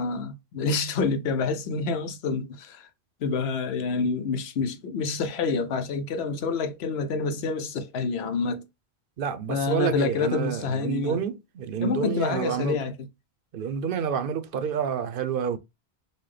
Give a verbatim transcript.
ليش تولي فيها؟ باحس إن هي أصلًا تبقى يعني مش مش مش صحية، فعشان كده مش هاقول لك كلمة تاني، بس هي مش صحية عامةً. لأ، بس باقول فأنا في لك إيه، الأكلات أنا المش صحية دي الإندومي هي ممكن الإندومي تبقى أنا حاجة باعمله سريعة كده. الإندومي أنا باعمله بطريقة حلوة أوي.